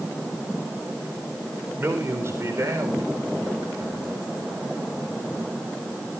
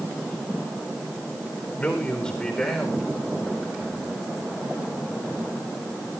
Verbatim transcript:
Millions be damned.